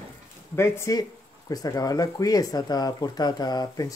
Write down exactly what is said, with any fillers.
Betsy, questa cavalla qui, è stata portata a pensione